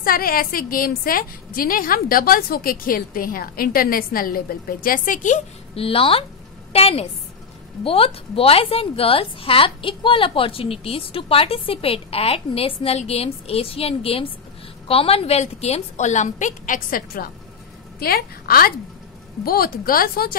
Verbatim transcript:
सारे ऐसे गेम्स हैं जिन्हें हम डबल्स होके खेलते हैं इंटरनेशनल लेवल पे, जैसे कि lawn tennis. Both boys and girls have equal opportunities to participate at national games, Asian games, Commonwealth games, Olympic, et cetera. Clear? आज both girls हो